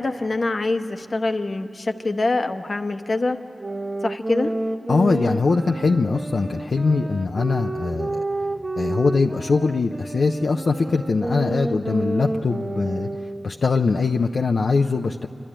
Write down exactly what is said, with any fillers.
هدف إن أنا عايز أشتغل بالشكل ده أو هاعمل كذا، صح كده؟ آه، يعني هو ده كان حلمي أصلًا، كان حلمي إن أنا آآ آآ هو ده يبقى شغلي الأساسي، أصلًا فكرة إن أنا قاعد قدّام اللابتوب باشتغل من أي مكان أنا عايزه، باشت